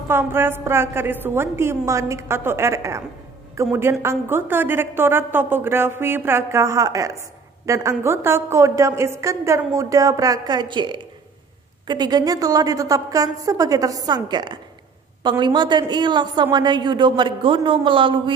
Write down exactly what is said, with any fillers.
Pampres Prakarisuan di Manik atau R M, kemudian anggota Direktorat Topografi Praka H S, dan anggota Kodam Iskandar Muda Praka J. Ketiganya telah ditetapkan sebagai tersangka. Panglima T N I Laksamana Yudo Margono melalui